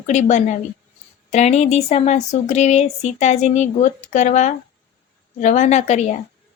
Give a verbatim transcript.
ટુકડી બનાવી. ત્રણેય દિશામાં સુગ્રીવે સીતાજીની ગોત કરવા રવાના કર્યા.